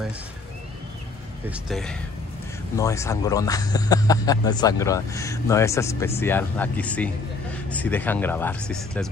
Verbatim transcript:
Es, este, no es sangrona, no es sangrona, no es especial. Aquí sí, sí dejan grabar, sí les